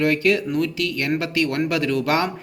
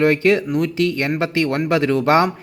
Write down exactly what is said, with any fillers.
കിലോയ്ക്ക് നൂറ്റി എൺപത്തി ഒൻപത് രൂപ.